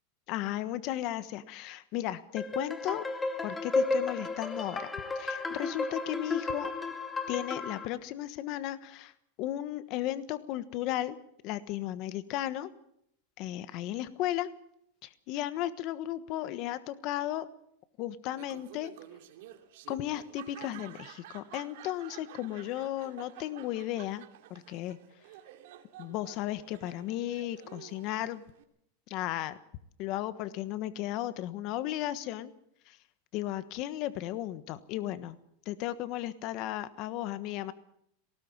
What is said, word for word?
Ay, muchas gracias. Mira, te cuento por qué te estoy molestando ahora. Resulta que mi hijo tiene la próxima semana un evento cultural latinoamericano eh, ahí en la escuela y a nuestro grupo le ha tocado justamente comidas típicas de México. Entonces, como yo no tengo idea, porque vos sabés que para mí cocinar, ah, lo hago porque no me queda otra, es una obligación. Digo, ¿a quién le pregunto? Y bueno, te tengo que molestar a, a vos, amiga.